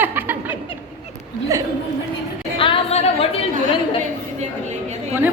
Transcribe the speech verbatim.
આ અમારા વડીલ ધુરંધર કોને